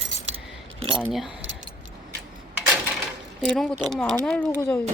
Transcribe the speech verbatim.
이거 아니야. 근데 이런 거 너무 아날로그적이야.